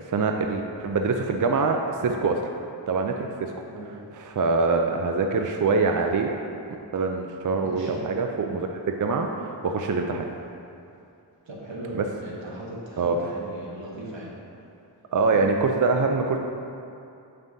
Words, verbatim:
فانا اللي بدرسه في الجامعه سيسكو اصلا تبع نتورك سيسكو، فهذاكر شويه عليه مثلا شهر ونص او حاجه فوق مذاكره الجامعه واخش الامتحان. طب حلو، بس انت حاطط اه خطه يعني لطيفه يعني. اه يعني الكورس ده اهم كورس